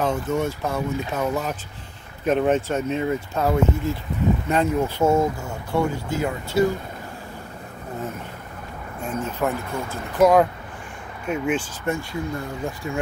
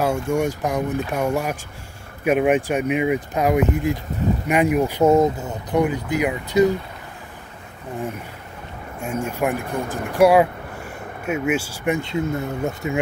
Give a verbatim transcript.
Power doors, power window, power locks. It's got a right side mirror. It's power heated, manual fold. Uh, code is D R two. Um, and you'll find the codes in the car. Okay, rear suspension, uh, left and right.